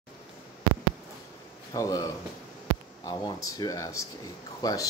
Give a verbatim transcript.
Hello. I want to ask a question.